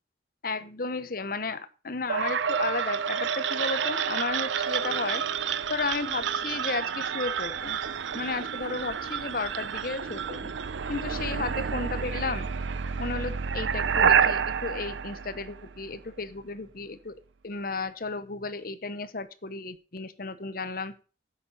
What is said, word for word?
একদমই সেম মানে, না আমার একটু আলাদা ব্যাপারটা, কি বলতো আমার হচ্ছে যেটা হয়, ধরো আমি ভাবছি যে আজকে শুয়ে পড়বো, মানে আজকে ধরো ভাবছি যে বারোটার দিকে শুয়ে পড়বো, কিন্তু সেই হাতে ফোনটা পেলাম, মনে হলো এইটা একটু দেখি, একটু এই ইনস্টাতে ঢুকি, একটু ফেসবুকে ঢুকি, একটু উম, আহ, চলো গুগলে এইটা নিয়ে সার্চ করি, এই জিনিসটা নতুন জানলাম,